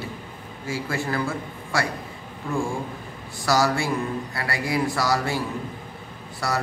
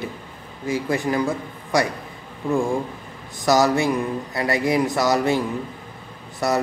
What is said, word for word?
Equation number five. ఇప్పుడు solving and again solving solve